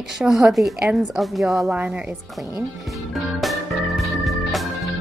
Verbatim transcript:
Make sure the ends of your liner is clean.